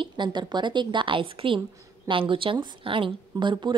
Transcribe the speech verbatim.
नंतर परत एकदा आईस्क्रीम, मँगो चंक्स आणि भरपूर